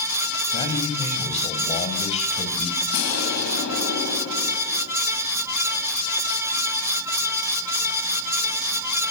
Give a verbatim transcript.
That evening was the longest trip we